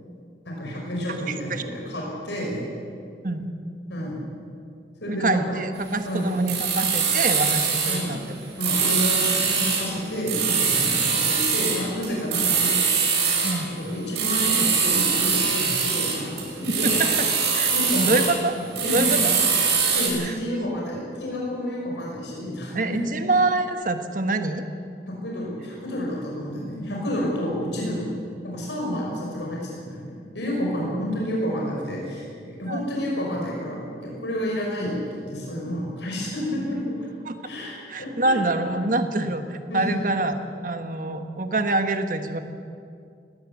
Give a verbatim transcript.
なんかひゃく以上取ってる人で買って、うん。うん。それで帰って、書かす子供に書かせて渡してくれたってこと。うん。それで、で、で、どういうこと？どういうこと？え、いちまん円札と何？ひゃくドル、ひゃくドルだったと思うんだよね。ひゃくドルといちドル。なんかさんまいお札が入ってたよね。え、よくわかんない。本当によくわかんなくて。え、本当によくわかんないから、いや、これはいらないよって言って、それものを返した。なんだろう、なんだろうね。あれから、あの、お金あげると一番